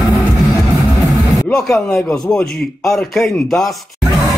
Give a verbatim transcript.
lokalnego z Łodzi Arcane Dust.